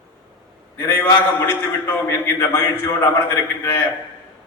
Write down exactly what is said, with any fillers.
நிறைவாக முடித்து விட்டோம் என்கின்ற மகிழ்ச்சியோடு அமர்ந்திருக்கின்ற